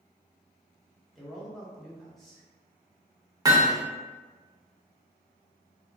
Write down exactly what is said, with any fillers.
They were all about New House.